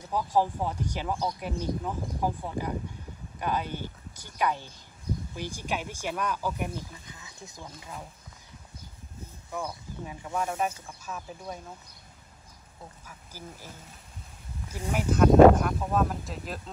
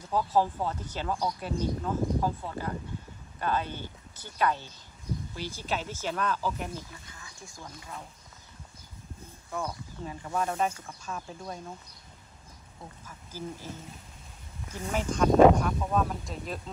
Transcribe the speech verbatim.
เฉพาะคอมฟอร์ตที่เขียนว่าออร์แกนิกเนาะคอมฟอร์ตกับกับไอขี้ไก่ปุ๋ยขี้ไก่ที่เขียนว่าออร์แกนิกนะคะที่สวนเราก็เหมือนกับว่าเราได้สุขภาพไปด้วยเนาะปลูกผักกินเองกินไม่ทันนะคะเพราะว่ามันจะเยอะ